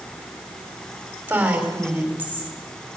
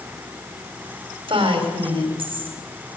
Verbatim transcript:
five minutes.